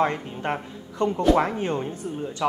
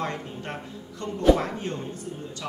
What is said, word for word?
Thì chúng ta không có quá nhiều những sự lựa chọn